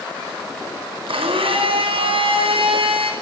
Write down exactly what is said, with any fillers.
(no speech)